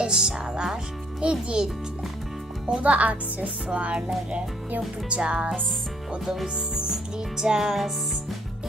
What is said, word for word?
eşyalar, hediyelikler, oda aksesuarları yapacağız. Odamızı süsleyeceğiz.